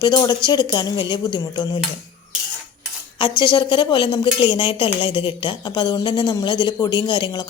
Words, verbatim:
അപ്പോൾ ഇത് ഉടച്ചെടുക്കാനും വലിയ ബുദ്ധിമുട്ടൊന്നുമില്ല. അച്ച ശർക്കര പോലെ നമുക്ക് ക്ലീനായിട്ടല്ല ഇത് കിട്ടുക. അപ്പോൾ അതുകൊണ്ട് തന്നെ നമ്മൾ ഇതിൽ പൊടിയും കാര്യങ്ങളൊക്കെ